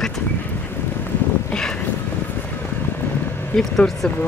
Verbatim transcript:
И в Турции был.